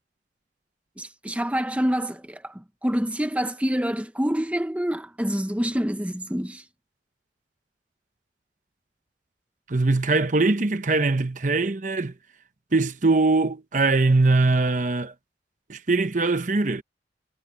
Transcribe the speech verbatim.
ich, ich habe halt schon was äh, produziert, was viele Leute gut finden. Also so schlimm ist es jetzt nicht. Also du bist kein Politiker, kein Entertainer. Bist du ein äh, spiritueller Führer?